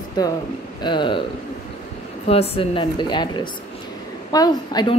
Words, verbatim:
the uh, person and the address. Well, I don't